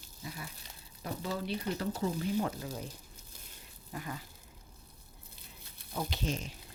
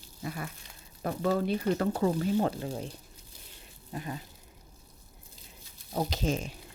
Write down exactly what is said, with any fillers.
นะคะบับเบิ้ลนี่คือต้องคลุมให้หมดเลยนะคะโอเค